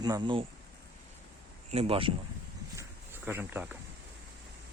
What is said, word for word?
Ну, не бажано, скажімо так.